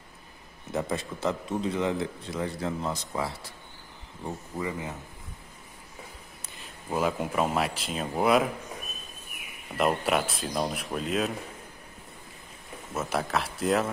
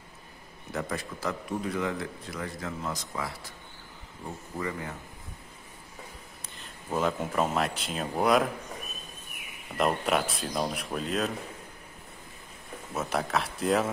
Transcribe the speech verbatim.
Dá pra escutar tudo de lá de, lá de dentro do nosso quarto. Loucura mesmo. Vou lá comprar um matinho agora. Dar o trato final no escolheiro. Botar a cartela.